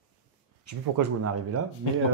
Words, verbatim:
Je ne sais plus pourquoi je voulais en arriver là, mais... Euh...